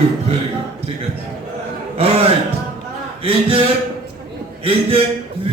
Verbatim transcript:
ঠিক আছে, অলরাইট। এই যে এই যে